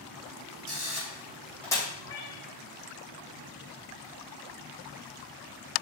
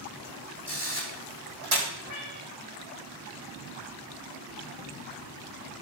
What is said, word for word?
(no speech)